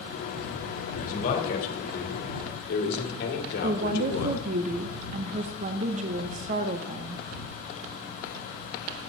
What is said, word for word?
There isn't any doubt which it was. Her wonderful beauty and her splendid jewels startled him.